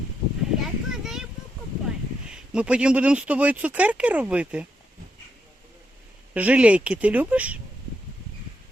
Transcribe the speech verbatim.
Я туди йому купаю. Ми потім будемо з тобою цукерки робити? Желейки ти любиш?